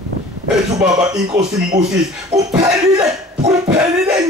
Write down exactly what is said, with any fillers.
ethi ubaba inkosi imbusize kuphelile kuphelile